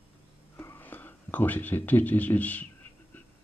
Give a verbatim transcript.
Of course, it's, it, it, it's